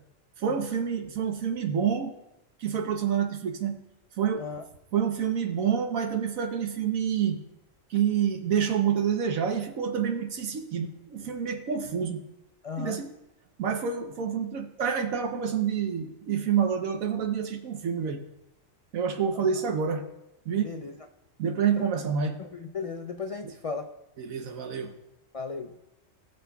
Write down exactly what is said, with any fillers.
Foi um filme, foi um filme bom, que foi produção da Netflix, né? Foi, Ah, foi um filme bom, mas também foi aquele filme que deixou muito a desejar e ficou também muito sem sentido. Um filme meio confuso. Entendeu? aham. Assim, mas foi, foi um filme tranquilo. A gente tava conversando de, de filme agora, deu até vontade de assistir um filme, velho. Eu acho que eu vou fazer isso agora. Vi? Beleza. Depois a gente conversa mais. Beleza, depois a gente se fala. Beleza, valeu. Valeu.